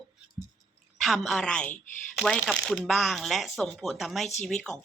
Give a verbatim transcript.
ทำอะไรไว้กับคุณบ้างและส่งผลทำให้ชีวิตของ